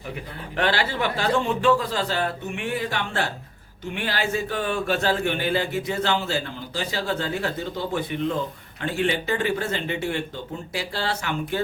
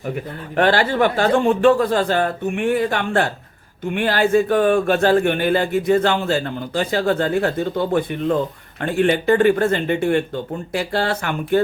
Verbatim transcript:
okay Rajesh बाब, ताजो मुद्दो कसो आसा, तुम्ही एक आमदार, तुम्ही आयज एक गजाल घेवन येयल्या की जे जावंक जायना म्हणून, तशा गजाली खातीर तो बशिल्लो आनी इलेक्टेड रिप्रेझेंटेटिव्ह एक तो, पूण तेका सामके